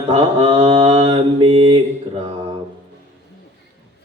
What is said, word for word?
ทามิกราบ